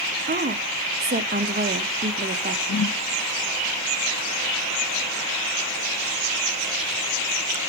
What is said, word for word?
Oh, said Andrea, deeply affected.